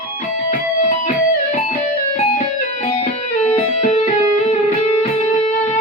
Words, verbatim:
(no speech)